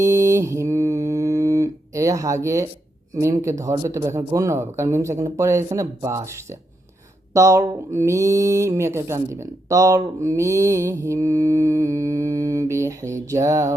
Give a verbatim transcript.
হিম এই হাগে মিমকে ধরবে, তবে এখন গণ্য হবে কারণ মিম সেখানে পরে এখানে বা আসছে। তর মি মিয়াকে টান দিবেন, তর মি হিম বিহিজার